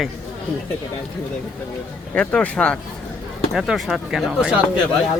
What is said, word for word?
এত স্বাদ এত স্বাদ কেন ভাই?